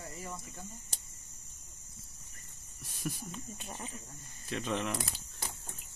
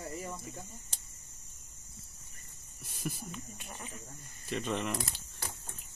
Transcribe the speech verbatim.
Ella masticando. Qué raro.